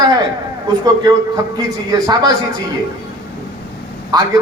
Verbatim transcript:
है उसको केवल थपकी चाहिए, शाबाशी चाहिए। आगे